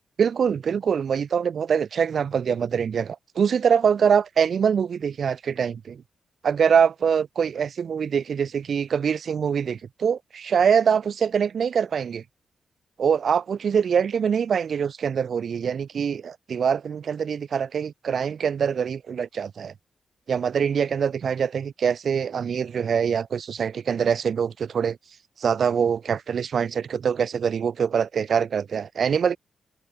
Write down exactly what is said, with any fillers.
बिल्कुल, बिल्कुल। म ये तो आपने बहुत एक अच्छा एग्ज़ाम्पल दिया मदर इंडिया का। दूसरी तरफ अगर आप एनिमल मूवी देखें आज के टाइम पे, अगर आप अ, कोई ऐसी मूवी देखें जैसे कि कबीर सिंह मूवी देखें, तो शायद आप उससे कनेक्ट नहीं कर पाएँगे और आप वो चीज़ें रियलिटी में नहीं पाएँगे जो उसके अंदर हो रही है। यानी कि दीवार फ़िल्म के अंदर ये दिखा रखा है कि क्राइम के अंदर गरीब उलझ जाता है या मदर इंडिया के अंदर दिखाया जाता है कि कैसे अमीर जो है या कोई सोसाइटी के अंदर ऐसे लोग जो थोड़े ज़्यादा वो कैपिटलिस्ट माइंडसेट के होते हैं, वो कैसे गरीबों के ऊपर अत्याचार करते हैं। एनिमल